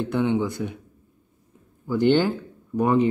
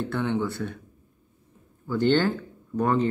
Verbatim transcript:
있다는 것을 어디에? 뭐하기